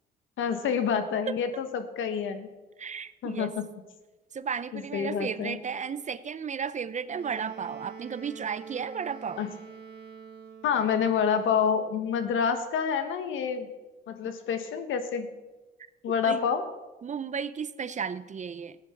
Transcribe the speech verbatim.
हाँ सही बात है, ये तो सबका ही है। यस। सो पानी पूरी सही मेरा बात है। फेवरेट है, एंड सेकंड मेरा फेवरेट है वड़ा पाव। आपने कभी ट्राई किया है वड़ा पाव? अच्छा, हाँ मैंने वड़ा पाव, मद्रास का है ना ये, मतलब स्पेशल कैसे वड़ा मुंबई, पाव? मुंबई की स्पेशलिटी है ये।